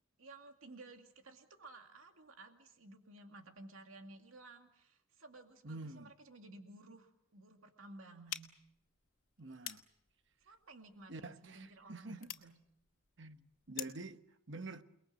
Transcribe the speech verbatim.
Yang tinggal di sekitar situ malah aduh habis hidupnya, mata pencariannya hilang. Sebagus-bagusnya Hmm. mereka cuma jadi buruh, buruh pertambangan. Nah, Siapa yang nikmatin ya. segelintir orang juga? Jadi menurut